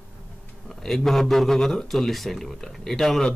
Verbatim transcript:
এক বাহুর দৈর্ঘ্য কত চল্লিশ সেন্টিমিটার। এটা আমরা